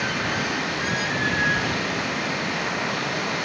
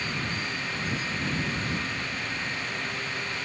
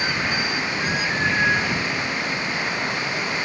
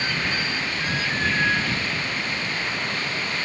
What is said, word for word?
(no speech)